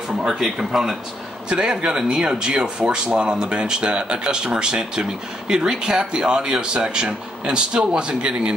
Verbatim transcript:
From Arcade Components. Today I've got a Neo Geo four slot on the bench that a customer sent to me. He had recapped the audio section and still wasn't getting any